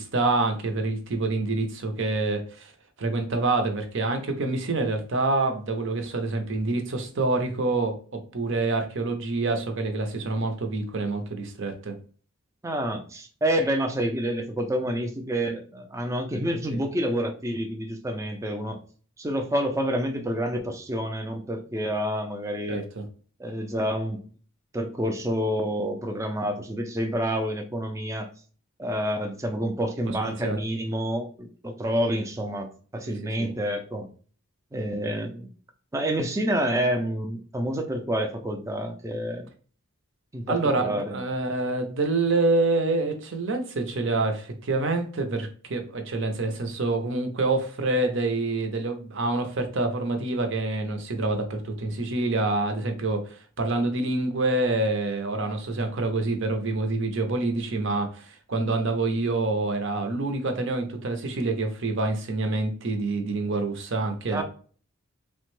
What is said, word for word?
sta anche per il tipo di indirizzo che frequentavate, perché anche qui a Messina in realtà, da quello che so, ad esempio, indirizzo storico oppure archeologia, so che le classi sono molto piccole, molto ristrette. Ah, eh, beh, ma sai, le, le facoltà umanistiche hanno anche più sbocchi lavorativi, quindi giustamente uno se lo fa, lo fa veramente per grande passione, non perché ha magari Certo. eh, già un percorso programmato. Se invece sei bravo in economia, eh, diciamo che un posto in Può banca al spaziare. minimo lo trovi, insomma, Sì, sì. facilmente, ecco. Eh, ma e Messina è mm, famosa per quale facoltà che in particolare? Allora, eh, delle eccellenze ce le ha effettivamente perché, eccellenze nel senso comunque offre dei, delle- ha un'offerta formativa che non si trova dappertutto in Sicilia, ad esempio parlando di lingue, eh, ora non so se è ancora così per ovvi motivi geopolitici, ma quando andavo io era l'unico ateneo in tutta la Sicilia che offriva insegnamenti di, di lingua russa, anche